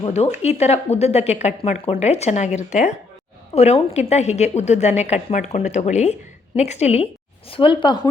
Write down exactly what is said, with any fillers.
ಬಹುದು ಈ ತರ ಉದ್ದದಕ್ಕೆ ಕಟ್ ಮಾಡ್ಕೊಂಡ್ರೆ ಚೆನ್ನಾಗಿರುತ್ತೆ. ರೌಂಡ್ ಗಿಂತ ಹೀಗೆ ಉದ್ದದನ್ನೇ ಕಟ್ ಮಾಡ್ಕೊಂಡು ತಗೊಳ್ಳಿ. ನೆಕ್ಸ್ಟ್ ಇಲ್ಲಿ ಸ್ವಲ್ಪ